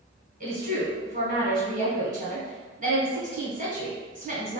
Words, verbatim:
It is true, for matters re echo each other, that in the sixteenth century Smeton's